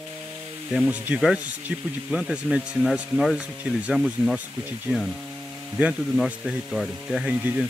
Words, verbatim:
Temos diversos tipos de plantas medicinais que nós utilizamos no nosso cotidiano, dentro do nosso território, terra indígena